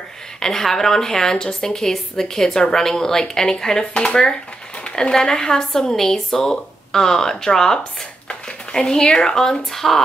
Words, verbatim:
and have it on hand just in case the kids are running like any kind of fever. And then I have some nasal uh, drops. And here on top